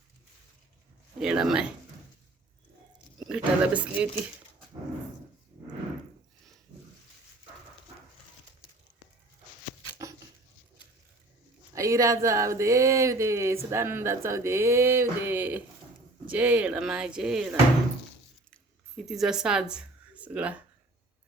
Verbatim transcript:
येणं माय भेटायला बसली होती. आई राजा उदे उदे सदानंदाचा उदे उदे. जय येणं माय जय येणं. कितीचा साज सगळा